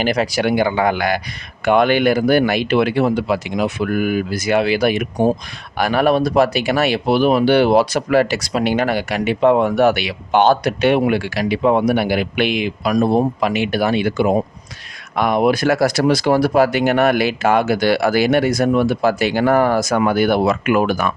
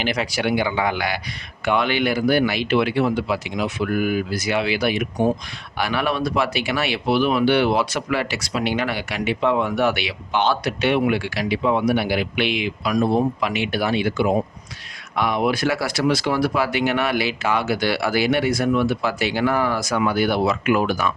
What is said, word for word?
மேனுஃபேக்சருங்கிறனால காலையிலேருந்து நைட்டு வரைக்கும் வந்து பார்த்திங்கன்னா ஃபுல் பிஸியாகவே தான் இருக்கும். அதனால் வந்து பார்த்திங்கன்னா எப்போதும் வந்து வாட்ஸ்அப்பில் டெக்ஸ்ட் பண்ணிங்கன்னா நாங்கள் கண்டிப்பாக வந்து அதை பார்த்துட்டு உங்களுக்கு கண்டிப்பாக வந்து நாங்கள் ரிப்ளை பண்ணுவோம், பண்ணிட்டு தான் இருக்கிறோம். ஒரு சில கஸ்டமர்ஸ்க்கு வந்து பார்த்திங்கன்னா லேட் ஆகுது. அது என்ன ரீசன் வந்து பார்த்திங்கன்னா சம் அது இதை ஒர்க் லோடு தான்.